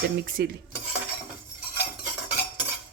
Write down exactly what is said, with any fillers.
ಮಿಕ್ಸಿಲಿ.